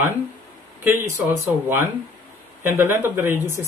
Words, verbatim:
one, k is also one, and the length of the radius is